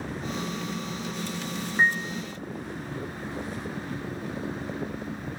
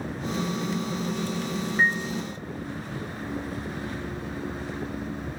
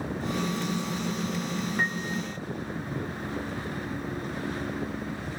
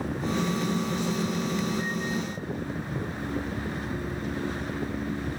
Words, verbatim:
(no speech)